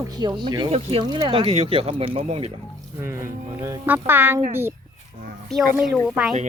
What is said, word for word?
เขียวมันกินเขียวๆนี่เลยต้องกินเขียวๆครับเหมือนมะม่วงดิบอืมมะปรางดิบเปรี้ยวไม่รู้ไป